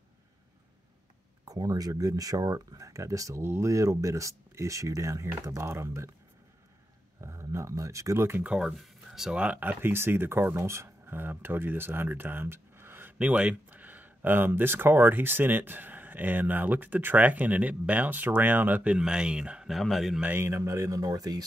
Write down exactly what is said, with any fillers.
Corners are good and sharp. Got just a little bit of issue down here at the bottom, but uh, not much. Good looking card. So I, I P C the Cardinals. Uh, I've told you this a hundred times. Anyway, um, this card, he sent it, and I looked at the tracking, and it bounced around up in Maine. Now, I'm not in Maine. I'm not in the Northeast.